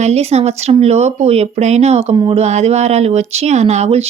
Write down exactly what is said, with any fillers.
మళ్ళీ సంవత్సరం లోపు ఎప్పుడైనా ఒక మూడు ఆదివారాలు వచ్చి ఆ నాగుల